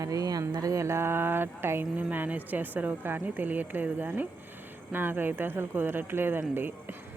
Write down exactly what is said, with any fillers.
మరి అందరూ ఎలా టైంని మేనేజ్ చేస్తారో కానీ తెలియట్లేదు, కానీ నాకైతే అసలు కుదరట్లేదండి.